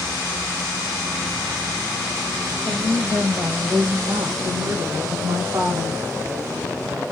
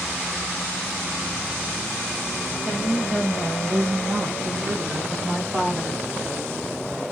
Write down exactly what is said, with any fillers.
Bring him down, leave not the river of my father.